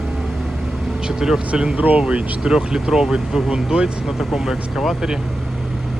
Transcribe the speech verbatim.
четырехцилиндровый, четырехлитровый двигун Deutz на таком экскаваторе.